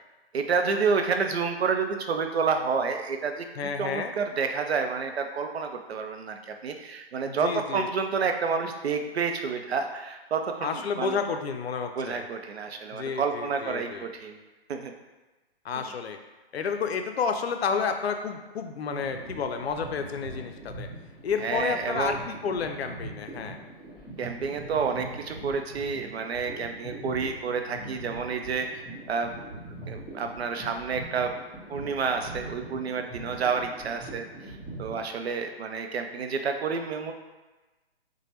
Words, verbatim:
এটা যদি ওইখানে জুম করে যদি ছবি তোলা হয়, এটা যে কি হ্যাঁ, হ্যাঁ। চমৎকার দেখা যায় মানে এটা কল্পনা করতে পারবেন না আরকি আপনি। মানে জি, জি, যতক্ষণ জি। পর্যন্ত না একটা মানুষ দেখবে এই ছবিটা, ততক্ষণ আসলে মানে বোঝা কঠিন মনে হচ্ছে। বোঝা কঠিন আসলে। জি, মানে জি, কল্পনা জি, করাই জি। কঠিন। আসলেই। এটার তো এটা তো আসলে তাহলে আপনারা খুব, খুব মানে কি বলে মজা পেয়েছেন এই জিনিসটাতে। এরপরে হ্যাঁ, আপনারা এবং আর কি করলেন ক্যাম্পেইন এ? হ্যাঁ। ক্যাম্পিং এ তো অনেক কিছু করেছি। মানে ক্যাম্পিং এ করি, করে থাকি। যেমন এই যে আ আপনার সামনে একটা পূর্ণিমা আছে। ওই পূর্ণিমার দিনেও যাওয়ার ইচ্ছা আছে। তো আসলে মানে ক্যাম্পিং এ যেটা করি মেমো